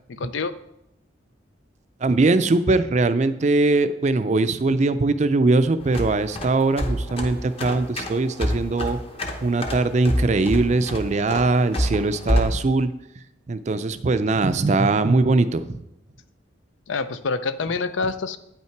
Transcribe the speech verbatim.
¿Y contigo? También súper, realmente, bueno, hoy estuvo el día un poquito lluvioso, pero a esta hora, justamente acá donde estoy, está haciendo una tarde increíble, soleada, el cielo está azul, entonces pues nada, está muy bonito. Ah, pues por acá también, acá estás